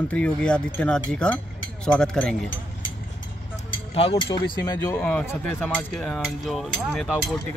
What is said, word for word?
मुख्यमंत्री योगी आदित्यनाथ जी का स्वागत करेंगे। ठाकुर चौबीसी में जो क्षत्रिय समाज के जो नेताओं को